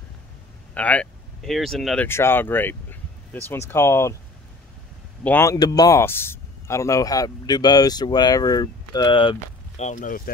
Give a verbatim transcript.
All right, here's another trial grape. This one's called Blanc de Boss. I don't know how Dubose or whatever. Uh, I don't know if that